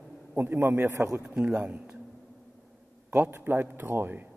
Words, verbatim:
und immer mehr verrückten Land. Gott bleibt treu.